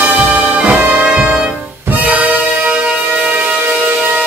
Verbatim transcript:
(no speech)